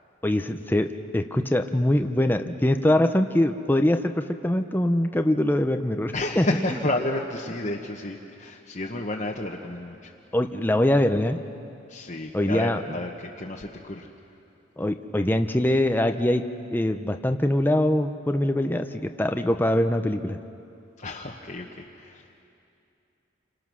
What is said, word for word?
Oye, se, se escucha muy buena. Tienes toda razón que podría ser perfectamente un capítulo de Black Mirror. Probablemente sí, de hecho sí. Sí, es muy buena, eh, te la recomiendo mucho. Hoy la voy a ver, ¿eh? Sí, Hoy a día, ver, a ver, ¿qué, qué más se te ocurre? hoy, hoy día en Chile aquí hay eh, bastante nublado por mi localidad, así que está rico para ver una película. Ok, ok.